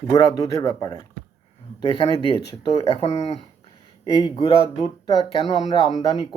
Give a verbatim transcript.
গুঁড়া দুধের ব্যাপারে, তো এখানে দিয়েছে। তো এখন এই গুঁড়া দুধটা কেন আমরা আমদানি